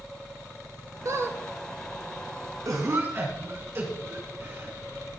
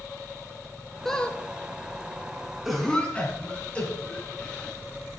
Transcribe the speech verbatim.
(no speech)